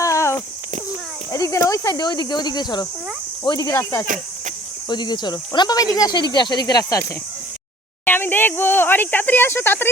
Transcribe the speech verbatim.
এদিক দিয়ে ওই সাইডে ওই দিক দিয়ে ওই দিক দিয়ে চলো ওই দিকে রাস্তা আছে ওই দিক দিয়ে চলো ওনা বাবা এদিক দিয়ে আসো এদিক দিয়ে আসো এদিক দিয়ে রাস্তা আছে আমি দেখবো অনেক তাড়াতাড়ি আসো তাড়াতাড়ি